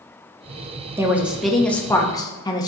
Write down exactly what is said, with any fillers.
There was a spitting of sparks, and the